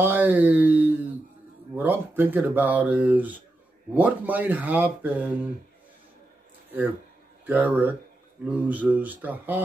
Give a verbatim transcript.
I, what I'm thinking about is what might happen if Derek loses the hockey.